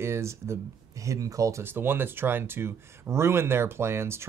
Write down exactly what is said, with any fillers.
is the hidden cultist, the one that's trying to ruin their plans,